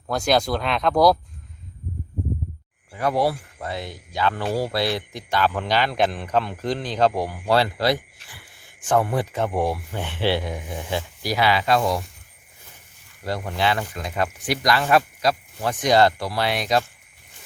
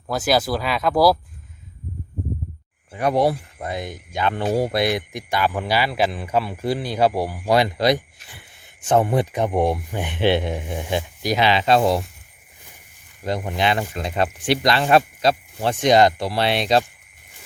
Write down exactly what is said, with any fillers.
หัวเสียสูตรห้าครับผมครับผมไปยามหนูไปติดตามผลงานกันค่ำคืนนี้ครับผมโอ้ยเฮ้ยเศร้ามืดครับผมตีห้าครับผมเรื่องผลงานนั่นกันเลยครับสิบหลังครับกับหัวเสือตัวใหม่ครับ